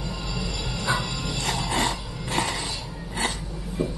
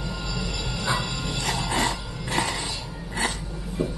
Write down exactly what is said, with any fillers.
(no speech)